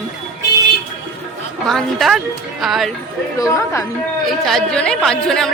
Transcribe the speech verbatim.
বান্তার আর রৌনক আমি এই চারজনে পাঁচজনে আমরা